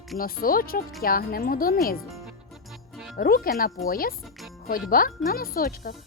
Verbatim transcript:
Носочок тягнемо донизу. Руки на пояс, ходьба на носочках.